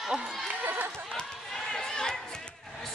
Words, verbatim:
Oh.